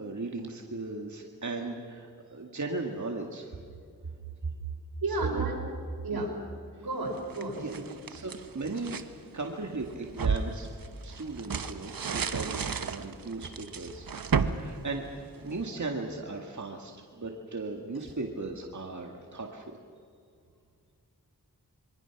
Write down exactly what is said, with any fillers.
uh, reading skills, and uh, general knowledge. Yeah, So, and yeah, go on, go on. yeah, so many competitive exams, students, you know, depend on newspapers, and news channels are fast, but uh, newspapers are thoughtful.